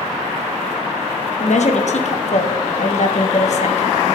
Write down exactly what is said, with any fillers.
Measure the teacup full and let them go second.